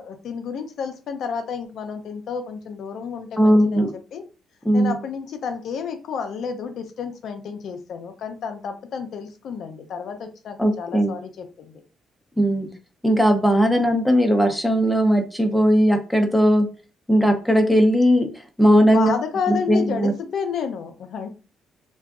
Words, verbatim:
దీని గురించి తెలిసిపోయిన తర్వాత ఇంక మనం దీనితో కొంచెం దూరంగా ఉంటే అవును. మంచిదని చెప్పి, నేను హ్మ్. అప్పటి నుంచి తనకేమి ఎక్కువ అనలేదు. డిస్టెన్స్ మెయింటైన్ చేశాను. కానీ తన తప్పు తను తెలుసుకుందండి. తర్వాతొచ్చి నాకు చాలా ఓకే. సారీ చెప్పింది. హ్మ్. ఇంకా ఆ బాధనంతా మీరు వర్షంలో మర్చిపోయి అక్కడితో ఇంక అక్కడికెళ్ళి మౌనంగా బాధ కాదండి. ఉండిపోయారు. జడిసిపోయాను నేను.